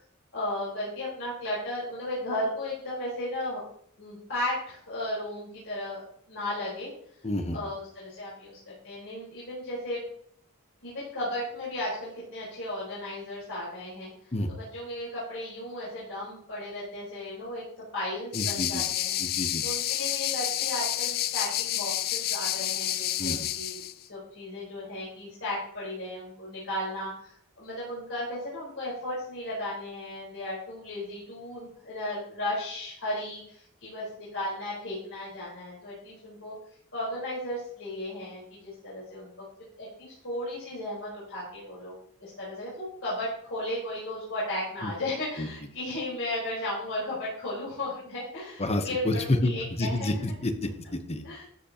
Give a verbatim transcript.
अ, करके अपना क्लटर मतलब एक घर को एकदम ऐसे ना पैक्ड रूम की तरह ना लगे, हुँ, अ, हुँ। उस तरह से आप यूज करते हैं। इवन जैसे इवन कबर्ट में भी आजकल कितने अच्छे ऑर्गेनाइजर्स आ गए हैं, हुँ। तो बच्चों के कपड़े यूं ऐसे डंप पड़े रहते हैं, ऐसे यू नो एक तो पाइल्स जी, बन जी। जाते हैं। जी, जी। तो उनके लिए भी एक अच्छे आजकल स्टैकिंग बॉक्सेस आ गए हैं, जिनसे हुँ, उनकी सब चीजें जो हैं कि स्टैक पड़ी रहे, उनको निकालना मतलब उनका कैसे ना, उनको एफर्ट्स नहीं लगाने हैं, they are too lazy to rush हरी कि बस निकालना है, फेंकना है, जाना है। तो एटलीस्ट उनको ऑर्गेनाइजर्स लिए हैं कि जिस तरह से उनको एटलीस्ट थोड़ी सी जहमत उठा के वो लोग इस तरह से कहते हैं ना, कबट खोले कोई तो उसको अटैक ना आ जी, जाए जी, जी। कि मैं अगर जाऊं और कबट खोलूं और मैं वहाँ से ये कुछ भी उनकी एक जी, जी, है। जी, जी, जी, जी।